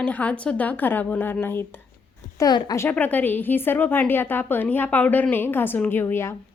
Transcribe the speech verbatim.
आणि हातसुद्धा खराब होणार नाहीत. तर अशा प्रकारे ही सर्व भांडी आता आपण ह्या पावडरने घासून घेऊया.